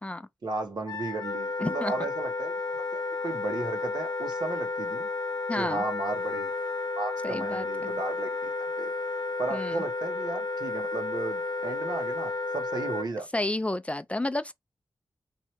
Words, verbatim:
हाँ। Class bunk भी कर ली, मतलब अब ऐसा लगता है कि मतलब कि कोई बड़ी हरकतें उस समय लगती थी कि हाँ, हाँ मार पड़ेगी, मार्क्स सही कम बात आएंगे है। तो डांट लगेगी घर पे। पर अब ऐसा हम्म। लगता है कि यार ठीक है, मतलब एंड में आके ना सब सही हो ही जाता है। सही हो जाता है मतलब